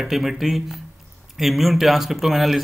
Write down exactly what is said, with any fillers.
Immune transcriptome analysis